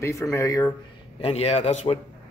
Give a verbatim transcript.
Be familiar, and yeah, that's what